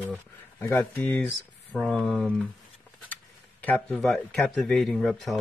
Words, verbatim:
So I got these from Captiva- Captivating Reptile